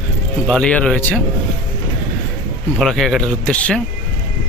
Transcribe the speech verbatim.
বালিয়া রয়েছে ভোলাখাইয়া ঘাটের উদ্দেশ্যে।